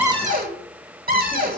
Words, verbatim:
(no speech)